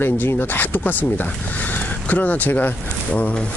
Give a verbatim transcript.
엔진이나 다 똑같습니다. 그러나 제가 어,